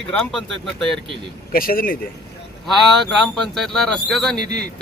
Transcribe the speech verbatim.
ग्रामपंचायतनं तयार केली. कशाचा निधी? हा ग्रामपंचायतला रस्त्याचा निधी